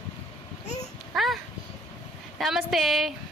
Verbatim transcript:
నమస్తే.